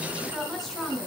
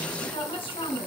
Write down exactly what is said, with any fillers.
How much stronger?